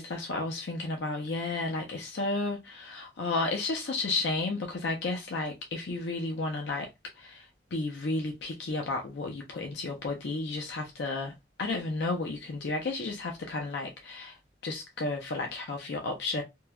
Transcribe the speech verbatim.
That's what I was thinking about. Yeah, like it's so oh it's just such a shame, because I guess like if you really want to like be really picky about what you put into your body, you just have to, I don't even know what you can do. I guess you just have to kind of like just go for like healthier option.